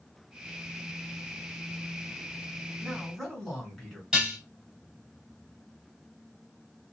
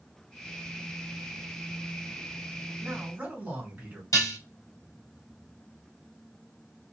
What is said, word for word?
Now run along, Peter.